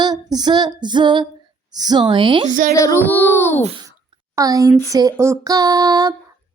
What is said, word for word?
Z, Z, Zoin Zaruf. Ein say उकाब